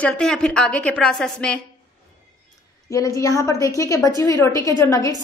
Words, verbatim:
चलते हैं फिर आगे के प्रोसेस में। ये लो जी, यहाँ पर देखिए कि बची हुई रोटी के जो नगेट्स